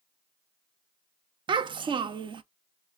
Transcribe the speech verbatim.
A ten.